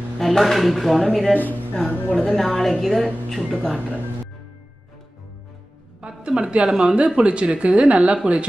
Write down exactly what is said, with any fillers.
நல்லா பிடிக்கணும். இதை நான் உங்களுக்கு நாளைக்கு இதை சுட்டு காட்டுறேன். பத்து மணித்தியாலமாக வந்து புளிச்சிருக்குது, நல்லா புளிச்சு